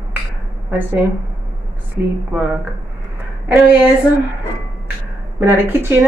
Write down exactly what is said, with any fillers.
I see sleep mark. Anyways, I'm in the kitchen.